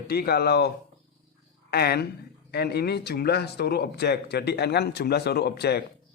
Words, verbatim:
Jadi kalau N, N ini jumlah seluruh objek. Jadi N kan jumlah seluruh objek.